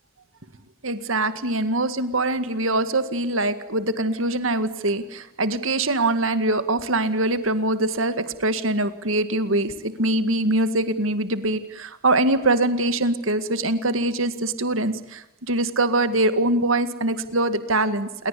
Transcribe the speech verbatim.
Exactly, and most importantly, we also feel like, with the conclusion, I would say, education online, re- offline really promotes the self-expression in a creative ways. It may be music, it may be debate, or any presentation skills, which encourages the students to discover their own voice and explore the talents.